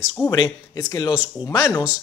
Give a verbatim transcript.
descubre es que los humanos